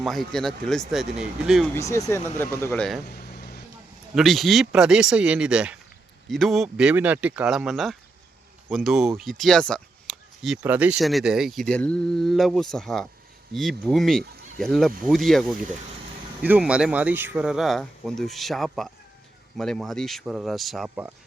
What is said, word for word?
ಮಾಹಿತಿಯನ್ನು ತಿಳಿಸ್ತಾ ಇದ್ದೀನಿ. ಇಲ್ಲಿ ವಿಶೇಷ ಏನಂದರೆ ಬಂಧುಗಳೇ, ನೋಡಿ ಈ ಪ್ರದೇಶ ಏನಿದೆ ಇದು ಬೇವಿನಹಟ್ಟಿ ಕಾಳಮ್ಮನ ಒಂದು ಇತಿಹಾಸ. ಈ ಪ್ರದೇಶ ಏನಿದೆ ಇದೆಲ್ಲವೂ ಸಹ ಈ ಭೂಮಿ ಎಲ್ಲ ಬೂದಿಯಾಗೋಗಿದೆ. ಇದು ಮಲೆ ಮಹದೇಶ್ವರರ ಒಂದು ಶಾಪ, ಮಲೆ ಮಹದೇಶ್ವರರ ಶಾಪ.